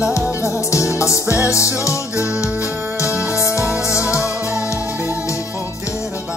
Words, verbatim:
A special girl.